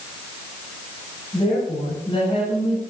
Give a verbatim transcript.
Therefore, the Heavenly